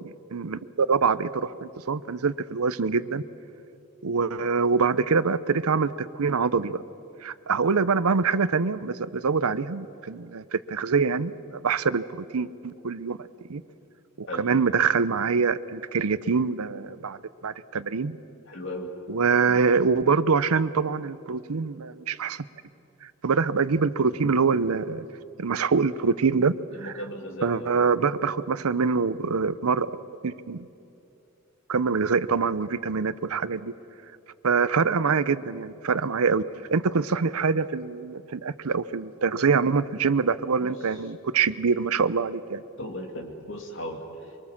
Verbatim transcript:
من الدرجة الرابعة بقيت أروح بانتظام، فنزلت في الوزن جدا. و- وبعد كده بقى ابتديت أعمل تكوين عضلي بقى. هقول لك بقى أنا بعمل حاجة تانية بز- بزود عليها في ال- في التغذية، يعني بحسب البروتين كل يوم قد إيه، حلو. وكمان مدخل معايا الكرياتين ب- بعد بعد التمرين. حلو قوي. و- وبرضو عشان طبعا البروتين مش أحسن حاجة، فبدأ بجيب البروتين اللي هو ال- المسحوق البروتين ده، المكمل الغذائي. فباخد مثلا منه آه، مرة مكمل غذائي طبعا والفيتامينات والحاجات دي. ففرقة معايا جدا، يعني فرقة معايا قوي. انت تنصحني بحاجة في ال- في الاكل او في التغذية عموما في الجيم، باعتبار ان انت يعني بص كوتش كبير ما شاء الله عليك يعني. الله يخليك، بص هقول لك.